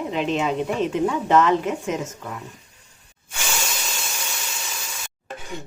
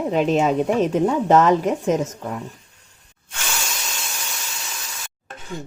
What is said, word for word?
Ready ಆಗಿದೆ. ಇದನ್ನು ದಾಲ್ಗೆ ಸೇರಿಸ್ಕೊಳ್ಳೋಣ.